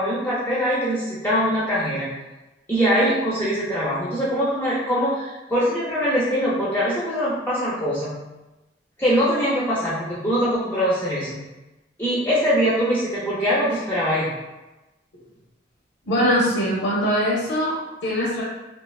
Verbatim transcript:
hay un cartel ahí que necesitaba una cajera y ahí conseguí ese trabajo. Entonces, ¿cómo tú me cómo? Por eso yo creo en el destino, porque a veces pasan pasan cosas que no tenían que pasar, porque tú no estás acostumbrado a hacer eso. Y ese día tú lo hiciste porque algo te esperaba ahí. Bueno, sí, en cuanto a eso, tienes